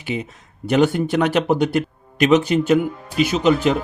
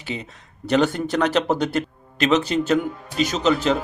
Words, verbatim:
जलसिंचनाच्या पद्धतीत ठिबक सिंचन, टिश्यू कल्चर